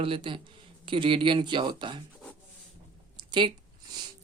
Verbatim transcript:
लेते हैं कि रेडियन क्या होता है। ठीक,